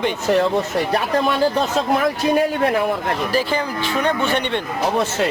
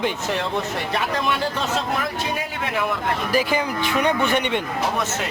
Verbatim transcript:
অবশ্যই অবশ্যই যাতে মানে দর্শক মাল চিনে নেবেন, আমার কাছে দেখে শুনে বুঝে নেবেন অবশ্যই।